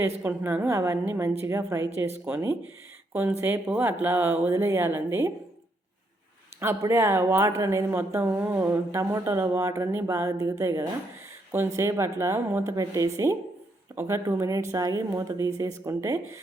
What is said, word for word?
వేసుకుంటున్నాను. అవన్నీ మంచిగా ఫ్రై చేసుకొని కొంతసేపు అట్లా వదిలేయాలండి. అప్పుడే ఆ వాటర్ అనేది మొత్తం టమోటాలో వాటర్ అన్నీ బాగా దిగుతాయి కదా. కొంతసేపు అట్లా మూత పెట్టేసి ఒక టూ మినిట్స్ ఆగి మూత తీసేసుకుంటే